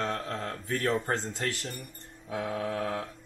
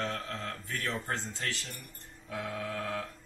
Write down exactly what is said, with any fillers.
uh, video presentation uh,